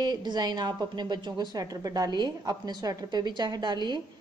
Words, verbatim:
design आप अपने बच्चों को स्वेटर पे डालिए, अपने स्वेटर पे भी चाहे डालिए